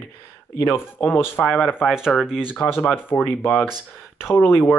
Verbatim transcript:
you know, almost five out of five star reviews. It costs about forty bucks. Totally worth